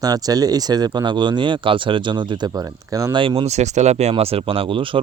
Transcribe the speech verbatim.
আপনারা চাইলে এই সাইজের পোনাগুলো নিয়ে কালচারের জন্য দিতে পারেন, কেননা এই মনোসেক্স তেলাপিয়া মাছের পোনাগুলো